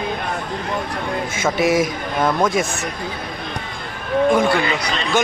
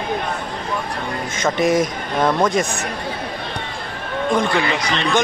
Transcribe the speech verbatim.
শটে মোজেস গোল করলো।